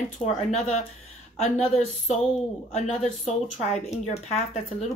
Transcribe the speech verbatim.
mentor, another another soul, another soul tribe in your path that's a little